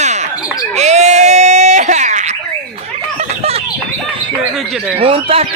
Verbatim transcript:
Eh. Muntah.